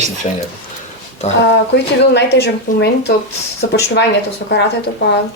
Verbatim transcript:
впечатлението? А, кој ти бил најтежен момент од започнувањето со каратето, па